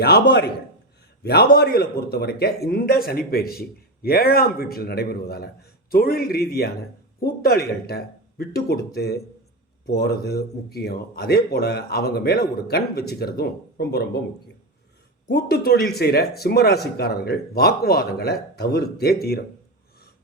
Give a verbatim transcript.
வியாபாரிகள் வியாபாரிகளை பொறுத்த வரைக்கும் இந்த சனிப்பயிற்சி ஏழாம் வீட்டில் நடைபெறுவதால் தொழில் ரீதியான கூட்டாளிகள்கிட்ட விட்டு கொடுத்து போகிறது முக்கியம். அதே போல் அவங்க மேலே ஒரு கண் வச்சுக்கிறதும் ரொம்ப ரொம்ப முக்கியம். கூட்டு தொழில் செய்கிற சிம்மராசிக்காரர்கள் வாக்குவாதங்களை தவிர்த்தே தீரும்.